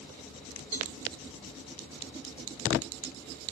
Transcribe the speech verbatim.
(no speech)